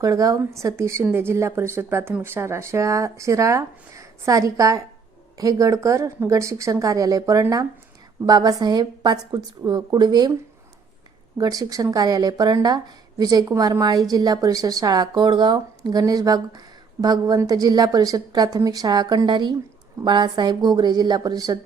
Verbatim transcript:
कळगाव, सतीश शिंदे जिल्हा परिषद प्राथमिक शाळा शिळा शिराळा, सारिका हेगडकर गट शिक्षण कार्यालय परंडा, बाबासाहेब पाच कुडवे गट शिक्षण कार्यालय परंडा, विजयकुमार माळी जिल्हा परिषद शाळा कोळगाव, गणेश भाग भागवंत जिल्हा परिषद प्राथमिक शाळा कंडारी, बाळासाहेब घोगरे जिल्हा परिषद